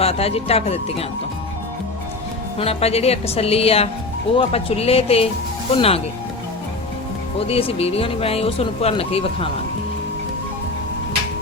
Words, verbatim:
ਪਾਤਾ ਜੀ, ਢੱਕ ਦਿੱਤੀਆਂ ਉੱਤੋਂ। ਹੁਣ ਆਪਾਂ ਜਿਹੜੀ ਇੱਕ ਸੱਲੀ ਆ ਉਹ ਆਪਾਂ ਚੁੱਲ੍ਹੇ ਤੇ ਭੁੰਨਾਂਗੇ। ਉਹਦੀ ਅਸੀਂ ਵੀਡੀਓ ਨਹੀਂ ਬਣਾਈ, ਉਸ ਨੂੰ ਭੁੰਨ ਕੇ ਹੀ ਵਿਖਾਵਾਂਗੇ।